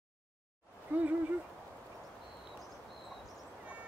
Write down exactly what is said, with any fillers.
Şöyle şöyle şöyle.